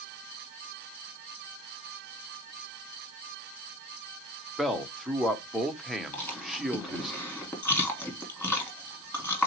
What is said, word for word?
Bell threw up both hands to shield his